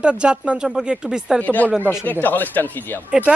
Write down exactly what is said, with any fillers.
জাতমান সম্পর্কে একটু বিস্তারিত বলবেন দর্শকদের। এটা হলস্টাইন ফ্রিজিয়ান। এটা